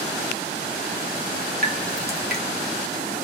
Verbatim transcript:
(no speech)